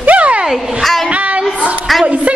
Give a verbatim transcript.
Yay! And, and, and what you think?